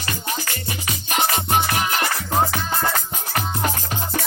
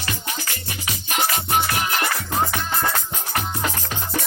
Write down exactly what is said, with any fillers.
(no speech)